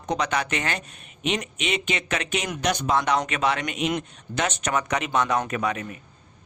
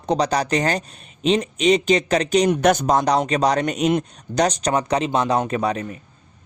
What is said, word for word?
आपको बताते हैं इन एक एक करके इन दस बाधाओं के बारे में, इन दस चमत्कारी बाधाओं के बारे में।